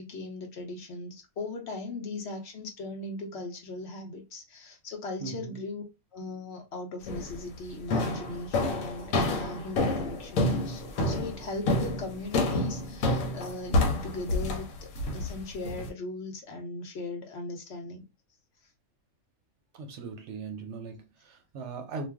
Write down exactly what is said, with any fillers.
became the traditions. Over time, these actions turned into cultural habits. So, culture Mhm. grew uh, out of necessity, imagination, and uh, human connection. So, it helped the communities uh, live together with some shared rules and shared understanding. Absolutely, and you know, like uh, I